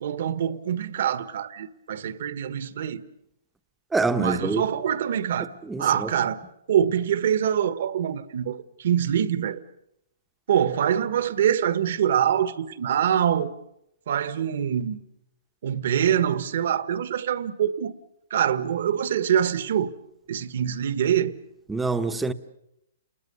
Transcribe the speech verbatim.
Então tá um pouco complicado, cara. Ele vai sair perdendo isso daí. É, mas, mas eu sou a favor também, cara. Isso, ah, cara, pô, o Piquet fez a... Qual que é o nome daquele negócio? Kings League, velho. Pô, faz um negócio desse, faz um shootout no final, faz um, um pênalti, sei lá. Pênalti eu acho que é um pouco... Cara, eu, eu gostei. Você já assistiu esse Kings League aí? Não, não sei nem.